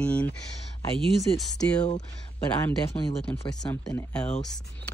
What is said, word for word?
I use it still, but I'm definitely looking for something else.